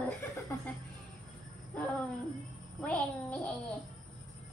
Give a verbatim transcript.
Quen như vậy.